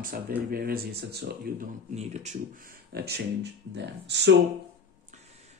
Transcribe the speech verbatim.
are very, very resistant, so you don't need to uh, change them. So